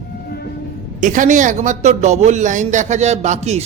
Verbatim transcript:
এখানে একমাত্র double line দেখা যায়, বাকি